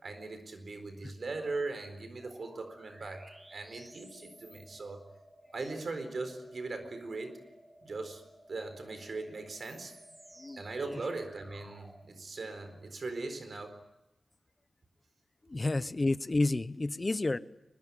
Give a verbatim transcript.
I needed to be with this letter and give me the full document back, and it gives it to me. So I literally just give it a quick read, just uh, to make sure it makes sense, and I upload it. I mean, it's uh, it's really easy now. Yes, it's easy. It's easier.